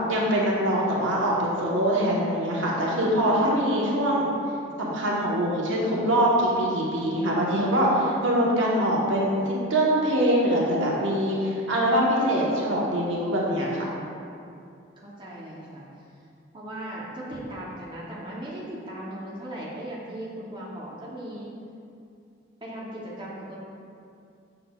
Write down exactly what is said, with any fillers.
ยังเป็นนักร้องแต่ว่าออกเป็นโซโลแทนอะไรอย่างเงี้ยค่ะแต่คือพอถ้ามีช่วงสำคัญของวงอย่างเช่นครบรอบกี่ปีกี่ปีอย่างงี้ค่ะบางทีเขาก็มารวมกันออกเป็นซิงเกิลเพลงหรืออาจจะแบบมีอัลบัมพิเศษฉลองเดบิวต์แบบเนี้ยค่ะเข้าใจเลยค่ะเพราะว่าก็ติดตามกันนะแต่ว่าไม่ได้ติดตามตรงนั้นเท่าไหร่ก็อย่างที่คุณกวางบอกก็มีไปทำกิจกรรมกับคน